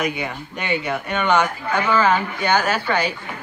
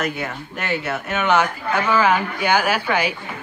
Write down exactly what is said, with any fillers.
There you go. There you go. Interlock. Up around. Yeah, that's right.